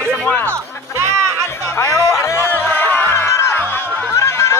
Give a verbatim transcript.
semua. Ayo.